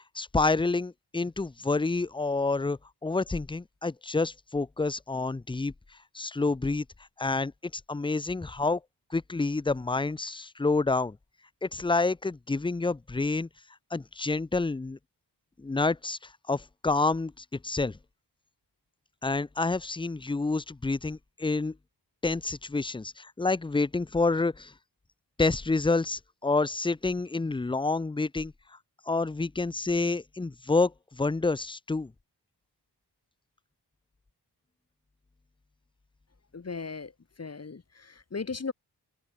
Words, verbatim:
spiraling into worry or overthinking. I just focus on deep, slow breathe, and it's amazing how quickly the mind slow down. It's like giving your brain a gentle n- nuts of calm itself. And I have seen used breathing in tense situations like waiting for test results or sitting in long meeting, or we can say in work wonders too. Well, well, meditation